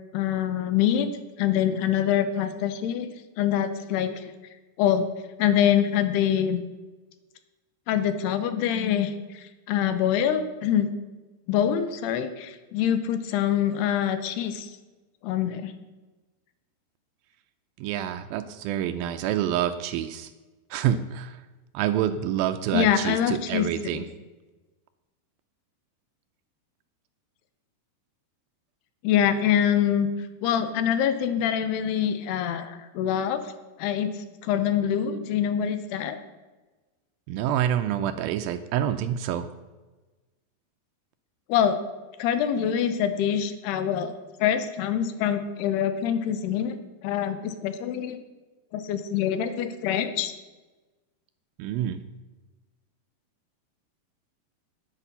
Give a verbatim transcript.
uh, meat, and then another pasta sheet, and that's like all. And then at the at the top of the uh, boil bowl, sorry, you put some uh, cheese on there. Yeah, that's very nice. I love cheese. I would love to add Yeah, I cheese love to cheese too. everything. Yeah, and well, another thing that I really uh, love, uh, it's cordon bleu. Do you know what is that? No, I don't know what that is. I, I don't think so. Well, cordon bleu is a dish. Uh, well, first comes from European cuisine, um, especially associated with French. Mm.